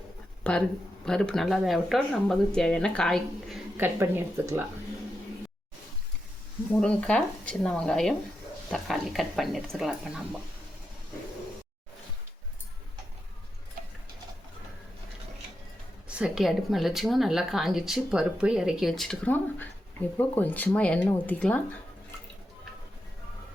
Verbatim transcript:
பரு பருப்பு நல்லா வேகட்டும். நம்ம அதுக்கு தேவையான காய் கட் பண்ணி எடுத்துக்கலாம். முருங்கைக்காய், சின்ன வெங்காயம், தக்காளி கட் பண்ணி எடுத்துக்கலாம். இப்போ நம்ம சட்டி அடுப்பு மேலே வச்சுங்க. நல்லா காஞ்சிச்சு. பருப்பு இறக்கி வச்சுட்டுக்கிறோம். இப்போ கொஞ்சமாக எண்ணெய் ஊற்றிக்கலாம்.